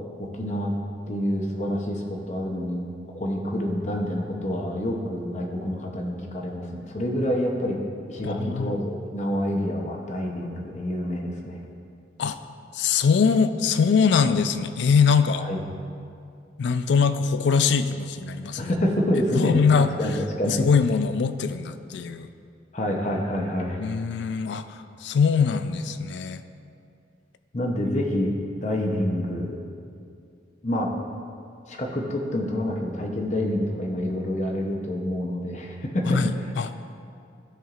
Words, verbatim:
沖縄っていう素晴らしいスポットあるのにここに来るんだみたいなことはよく外国の方に聞かれますね。それぐらいやっぱり石垣と沖縄エリアはダイビングで有名ですね。あ、そう、そうなんですね。えー、なんか、はい。なんとなく誇らしい気持ちになりますね。え、そんな確かに確かすごいに。ものを持ってるんだっていう。はいはいはいはうーい。ん、あ、そうなんですね。なんでぜひダイビング、まあ、資格取っても取らなくても体験ダイビングとか今いろいろやれると思うので、はい。あ、